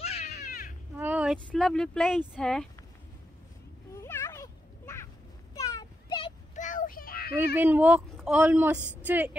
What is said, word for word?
Oh, it's a lovely place, huh? We've been walk almost to